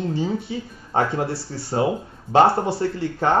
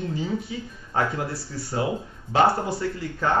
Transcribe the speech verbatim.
link aqui na descrição. Basta você clicar